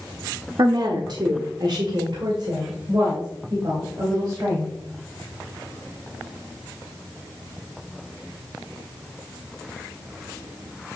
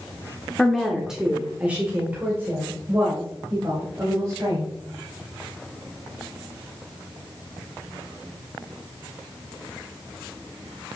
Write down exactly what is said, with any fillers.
Her manner, too, as she came towards him, was, he thought, a little strange.